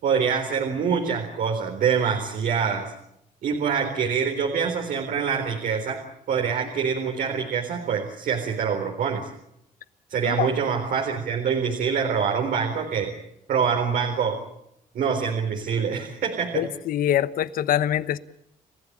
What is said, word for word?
podría hacer muchas cosas, demasiadas. Y pues adquirir, yo pienso siempre en la riqueza, podrías adquirir muchas riquezas, pues si así te lo propones. Sería mucho más fácil siendo invisible robar un banco que robar un banco no siendo invisible. Es cierto, es totalmente.